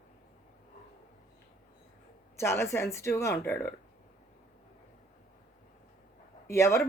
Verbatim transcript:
చాలా సెన్సిటివ్గా ఉంటాడు వాడు. ఎవరు